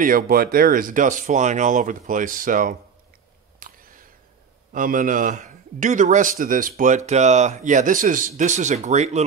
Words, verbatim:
video, but there is dust flying all over the place, so I'm gonna do the rest of this. But uh, yeah, this is this is a great little